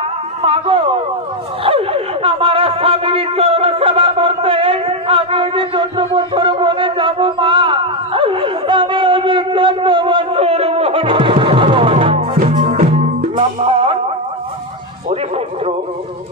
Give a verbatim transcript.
মাগো আমার স্বামীর চরণ সেবা করতে আমি যে চোদ্দ বছর বনে যাব মা, আমি যে চোদ্দ বছর লক্ষণ ওরে পুত্র